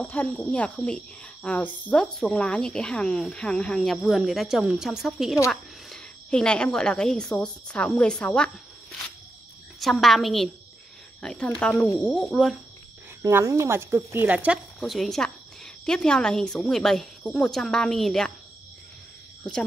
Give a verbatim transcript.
thân cũng như là không bị à, rớt xuống lá những cái hàng hàng hàng nhà vườn người ta trồng chăm sóc kỹ đâu ạ. Hình này em gọi là cái hình số sáu mười sáu ạ. một trăm ba mươi nghìn. Đấy, thân to nủ luôn. Ngắn nhưng mà cực kỳ là chất cô chú anh chị ạ. Tiếp theo là hình số mười bảy cũng một trăm ba mươi nghìn đấy ạ. một trăm